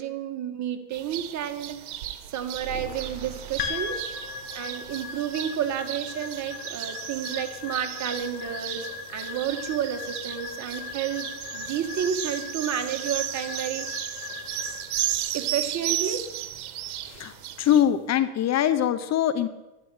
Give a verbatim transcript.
managing meetings and summarizing discussions and improving collaboration, like uh, things like smart calendars and virtual assistants and help. These things help to manage your time very efficiently. True, and A I is also in